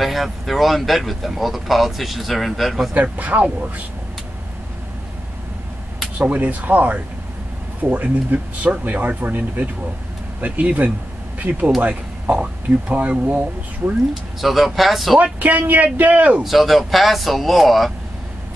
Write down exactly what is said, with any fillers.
They have, they're all in bed with them. All the politicians are in bed with them. But they're powers. So it is hard for an certainly hard for an individual, but even people like Occupy Wall Street. So they'll pass a, what can you do? So they'll pass a law